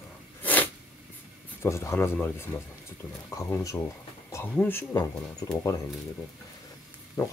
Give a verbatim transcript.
今日はちょっと鼻詰まりです。まずちょっとね、花粉症花粉症なんかな、ちょっと分からへんねんけど、なんか